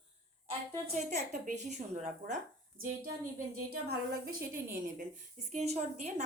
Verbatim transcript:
একটার চাইতে একটা বেশি সুন্দর আপুরা, যেটা নেবেন যেটা ভালো লাগবে সেটাই নিয়ে নেবেন। স্ক্রিনশট দিয়ে